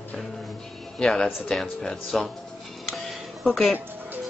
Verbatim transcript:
And yeah, that's a dance pad song. Okay.